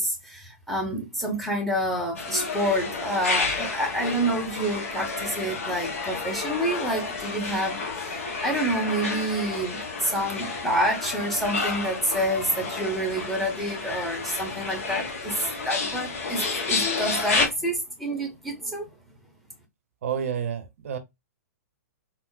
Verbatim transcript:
um, some kind of sport. Uh, I, I don't know if you practice it like professionally. Like, do you have, I don't know, maybe some badge or something that says that you're really good at it or something like that? Is that what is, is does that exist in jiu-jitsu? Oh yeah, yeah.